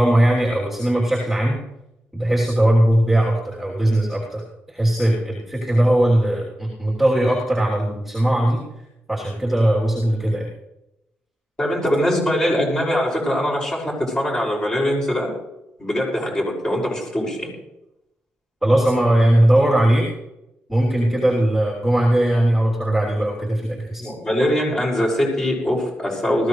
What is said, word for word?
الدراما يعني او السينما بشكل عام بحسه توجه بيع اكتر او بيزنس اكتر. بحس الفكر ده هو اللي مطغي اكتر على الصناعه دي، فعشان كده وصل لكده يعني. طيب انت بالنسبه للاجنبي على فكره انا رشح لك تتفرج على فاليريانس ده، بجد هيعجبك لو انت ما شفتوش يعني. خلاص انا يعني بدور عليه، ممكن كده الجمعه الجايه يعني او اتفرج عليه بقى وكده في الاجازه. فاليريان اند ذا سيتي اوف ا